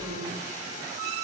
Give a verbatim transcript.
(no speech)